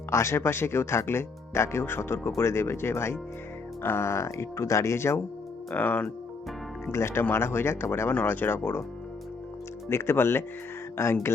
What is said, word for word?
আশেপাশে কেউ থাকলে তাকেও সতর্ক করে দেবে যে ভাই একটু দাঁড়িয়ে যাও, গ্লাসটা মারা হয়ে যাক, তারপরে আবার নড়াচড়া করো। দেখতে পারলে